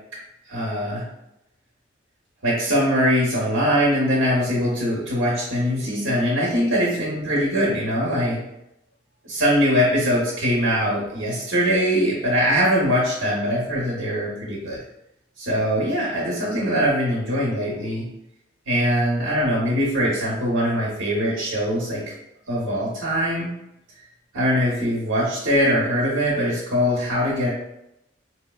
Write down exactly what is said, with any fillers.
uh, like summaries online, and then I was able to to watch the new season, and I think that it's been pretty good. You know, like some new episodes came out yesterday, but I haven't watched them, but I've heard that they're pretty good. So yeah, that's something that I've been enjoying lately. And I don't know, maybe for example, one of my favorite shows like of all time. I don't know if you've watched it or heard of it, but it's called How to Get